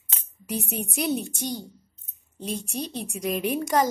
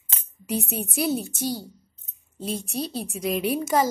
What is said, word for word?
This is a lychee. Lychee is red in color.